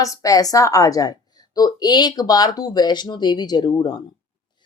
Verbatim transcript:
पास पैसा आ जाए तो एक बार तू वैष्णो देवी जरूर आना।